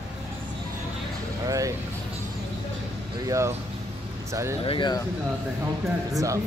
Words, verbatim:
All right, here we go. Excited? There we go. What's up?